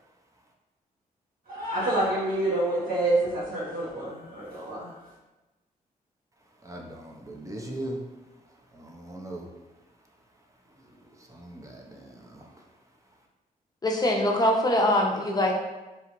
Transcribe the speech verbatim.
I feel like every year though went fast since I turned twenty-one. I don't know. I don't, but this year, I don't know. Some goddamn. Listen, look out for the um. You got